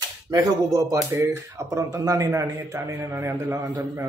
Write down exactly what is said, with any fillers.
மெஹபூபா பாட்டு, அப்புறம் தந்தானே நானே தானே நானே அந்த அந்த